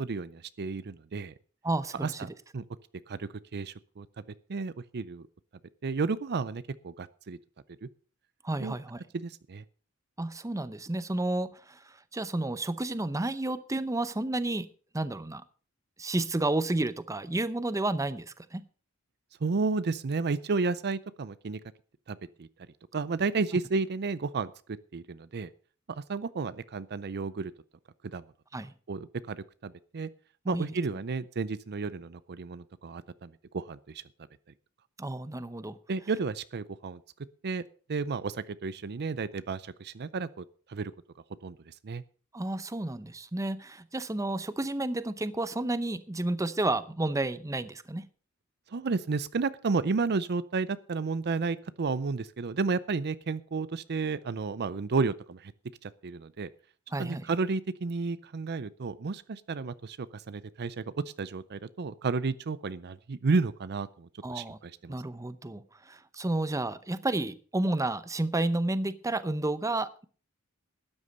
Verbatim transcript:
取るようにはしているので、ああ、素晴ま、朝、らしいです。うん、起きて軽く軽食を食べて、お昼を食べて、夜ご飯はね、結構がっつりと食べるはいはいはい。ていう形ですね。あ、そうなんですね。その、じゃあ、その食事の内容っていうのはそんなに、なんだろうな、脂質が多すぎるとかいうものではないんですかね？そうですね。ま、一応野菜とかも気にかけて食べていたりとか、ま、大体自炊でね、ご飯作っているので、ま、朝ごはんはね、簡単なヨーグルトとか果物とはい。かをで軽く食べて、ま、あ、いおいですね。昼はね、前日の夜の残り物とかを温めてご飯と一緒に食べたりとか。ああ、なるほど。で、夜はしっかりご飯を作って、で、ま、お酒と一緒にね、だいたい晩酌しながらこう食べることがほとんどですね。ああ、そうなんですね。じゃあ、その食事面での健康はそんなに自分としては問題ないんですかね？そうですね、少なくとも今の状態だったら問題ないかとは思うんですけど、でもやっぱりね、健康として、あの、ま、運動量とかも減ってきちゃっているので、ちょっとね、はいはいはい。カロリー的に考えると、もしかしたら、ま、年を重ねて代謝が落ちた状態だと、カロリー超過になり得るのかなともちょっと心ああ、配してます。なるほど。その、じゃあ、やっぱり主な心配の面で言ったら運動が